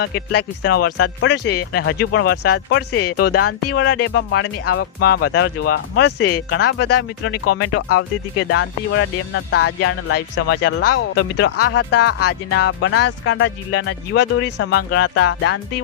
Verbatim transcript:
કેટલાક વિસ્તારમાં વરસાદ પડશે અને હજુ પણ વરસાદ પડશે તો દાંતીવાડા ડેમમાં પાણીની આવકમાં વધારો જોવા મળશે। ઘણા બધા મિત્રોની કોમેન્ટો આવતી હતી કે દાંતીવાડા ડેમના તાજા અને લાઈવ સમાચાર લાવો, તો મિત્રો આ હતા આજના બનાસકાંઠા જિલ્લાના જીવાદોરી સમાન ગણાતા દાંતી